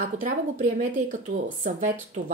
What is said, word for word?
Ако трябва го приемете и като съвет това,